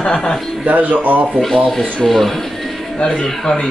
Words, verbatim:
That is an awful, awful score. That is a funny